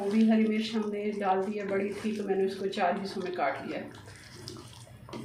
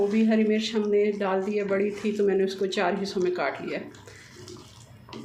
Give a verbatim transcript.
वो भी हरी मिर्च हमने डाल दी है, बड़ी थी तो मैंने उसको चार हिस्सों में काट लिया है।